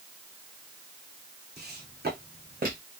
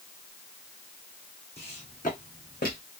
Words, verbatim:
(no speech)